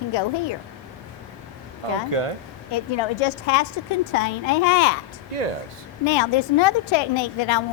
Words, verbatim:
can go here. Okay. okay. It, you know, it just has to contain a hat. Yes. Now, there's another technique that I want